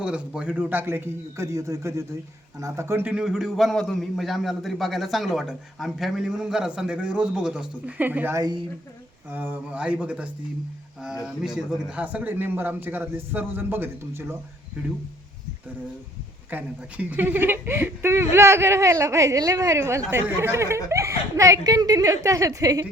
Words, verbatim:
बघत असतो व्हिडिओ टाकले की कधी येतोय कधी येतोय आणि आता कंटिन्यू व्हिडिओ बनवा तुम्ही म्हणजे आम्ही आला तरी बघायला चांगलं वाटेल. आम्ही फॅमिली म्हणून घरात संध्याकाळी रोज बघत असतो म्हणजे आई आई बघत असती, मिसेस बघत, हा सगळे मेंबर आमच्या घरातले सर्वजण बघत आहे तुमचे लो व्हिडिओ. तर काय नाही बाकी तुम्ही ब्लॉगर व्हायला पाहिजे, लय भारी बोलताय. नाही कंटिन्यू चालत आहे.